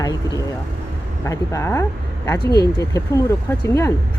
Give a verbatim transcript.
아이들이에요. 마디바 나중에 이제 대품으로 커지면